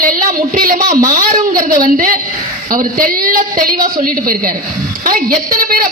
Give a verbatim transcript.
எல்லாம் முற்றிலுமா மாறுங்கிறத வந்து அவர் தெள்ள தெளிவா சொல்லிட்டு போயிருக்காரு. ஆனா எத்தனை பேர்